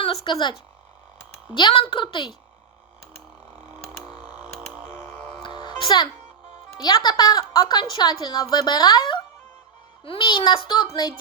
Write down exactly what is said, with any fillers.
можно сказать. Демон крутий. Все. Я тепер окончательно вибираю мій наступний